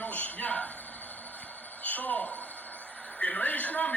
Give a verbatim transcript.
Dnia. So, in Reisnam